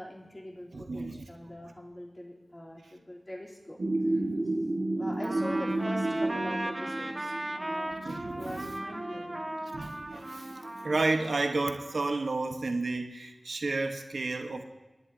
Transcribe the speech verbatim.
incredible footage from the Hubble tel- uh, Hubble telescope. Uh, I saw the first couple of episodes. Uh, it was mind blowing. Right, I got so lost in the sheer scale of